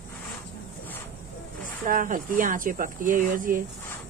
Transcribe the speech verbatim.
इस तरह हल्की आंच पे पकती है ये